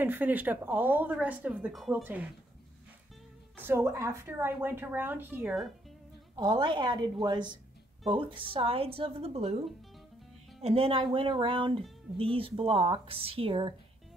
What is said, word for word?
and finished up all the rest of the quilting. So after I went around here, all I added was both sides of the blue, and then I went around these blocks here